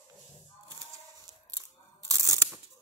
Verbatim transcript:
(no speech)